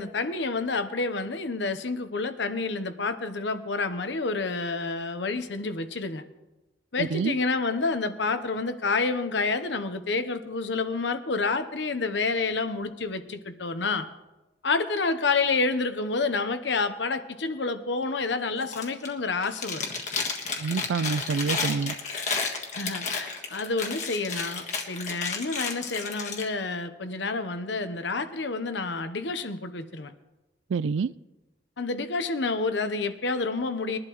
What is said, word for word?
அந்த தண்ணிய வந்து அப்படியே வந்து இந்த சிங்க்குக்குள்ள தண்ணீல இந்த பாத்திரத்துக்குலாம் போறா மாரி ஒரு வழி செஞ்சு வச்சுடுங்க. சரி. வச்சுட்டீங்கன்னா வந்து அந்த பாத்திரம் வந்து காயவும் காயாது, நமக்கு தேய்க்கிறதுக்கும் சுலபமா இருக்கும். ராத்திரியே இந்த வேலையெல்லாம் முடிச்சு வச்சுக்கிட்டோம்னா, அடுத்த நாள் காலையில எழுந்திருக்கும்போது நமக்கே அப்பாடா கிச்சனுக்குள்ள போகணும், ஏதாவது நல்லா சமைக்கணுங்கிற ஆசை வரும். கண்டிப்பாங்க. சரியா சொன்னீங்க. அது ஒண்ணு செய்யலாம். பின்ன இன்னும் நான் என்ன செய்வேன்னா வந்து, கொஞ்ச நேரம் வந்து இந்த ராத்திரியே வந்து நான் டிகாஷன் போட்டு வச்சுருவேன். சரி. அந்த டிகாஷன் ஒரு அது எப்பயாவது ரொம்ப முடி